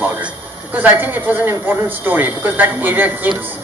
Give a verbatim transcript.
about it, because I think it was an important story, because that area keeps